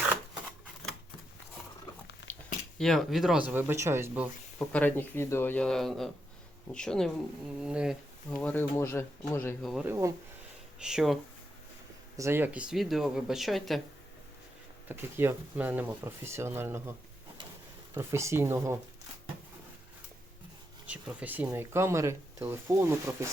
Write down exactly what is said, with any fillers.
Я відразу вибачаюсь, бо в попередніх відео я нічого не, не говорив, може, може і говорив вам, що за якість відео вибачайте, так як я, в мене нема професіонального, професійного чи професійної камери, телефону, професійного.